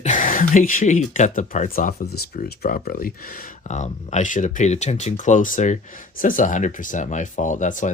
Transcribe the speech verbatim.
make sure you cut the parts off of the sprues properly. Um, I should have paid attention closer. So that's one hundred percent my fault. That's why